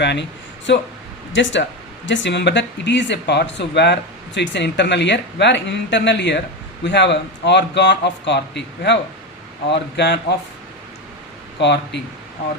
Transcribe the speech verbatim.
Fanny. So just uh, just remember that it is a part, so where so it's an internal ear, where in internal ear we have an organ of Corti. We have organ of Corti.